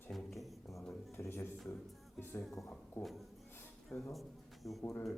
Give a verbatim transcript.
재밌게 음악을 들으실 수 있을 것 같고, 그래서 요거를